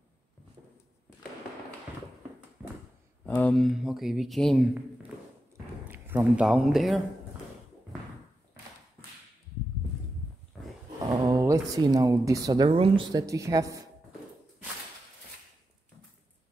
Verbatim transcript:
Um, okay, we came from down there. Uh, let's see now these other rooms that we have.